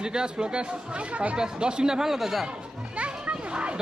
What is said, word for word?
Lucas, Lucas, Lucas, dos mina fan lo ta ja.